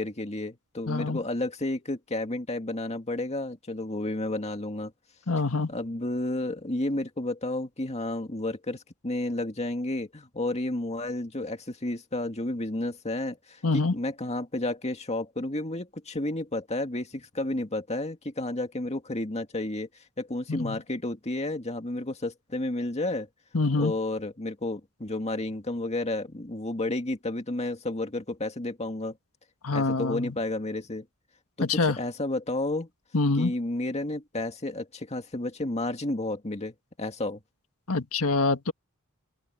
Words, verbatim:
के लिए, तो मेरे को हाँ अलग से एक कैबिन टाइप बनाना पड़ेगा। चलो वो भी मैं बना लूंगा। हाँ हाँ। अब ये मेरे को बताओ कि हाँ, वर्कर्स कितने लग जाएंगे, और ये मोबाइल जो एक्सेसरीज का जो भी बिजनेस है, कि हम्म मैं कहाँ पे जाके शॉप करूँ, क्योंकि मुझे कुछ भी नहीं पता है, बेसिक्स का भी नहीं पता है कि कहाँ जाके मेरे को खरीदना चाहिए, या कौन सी हम्म मार्केट होती है जहाँ पे मेरे को सस्ते में मिल जाए। हम्म हम्म और मेरे को जो हमारी इनकम वगैरह है वो बढ़ेगी, तभी तो मैं सब वर्कर को पैसे दे पाऊंगा। ऐसे तो हो नहीं हाँ। पाएगा मेरे से। तो अच्छा। कुछ ऐसा बताओ हम्म कि मेरे ने पैसे अच्छे खासे बचे, मार्जिन बहुत मिले, ऐसा हो। अच्छा, तो